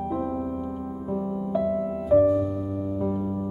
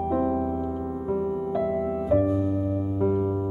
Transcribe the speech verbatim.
(no speech)